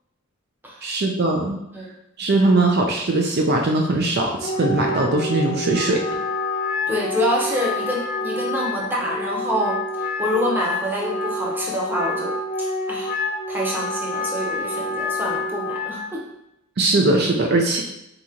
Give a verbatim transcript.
是的，嗯。是他们好吃的西瓜真的很少，基本买到都是那种水水的。对，主要是一个一个那么大，然后我如果买回来又不好吃的话，我就哎呀，太伤心了，所以我就选择算了，不买了。是的是的，而且